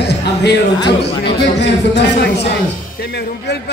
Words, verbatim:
I'm here on tour. A big hand for Nelson Gonzalez. Se me rompió el